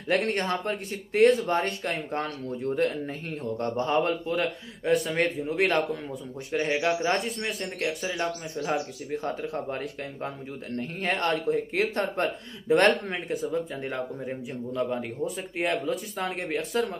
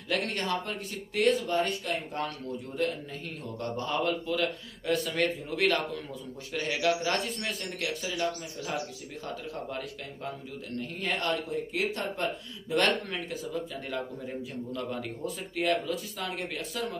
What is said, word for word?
लेकिन यहाँ पर किसी तेज बारिश का इम्कान मौजूद नहीं होगा। बहावलपुर समेत जुनूबी इलाकों में मौसम खुश्क रहेगा। कराची समेत सिंध के अक्सर इलाकों में फिलहाल किसी भी खातिर खा बारिश का इम्कान मौजूद नहीं है। आज कोई कीरथर पर डेवलपमेंट के सबब चंद इलाकों में रिमझिम बूंदाबांदी हो सकती है। बलोचिस्तान के भी अक्सर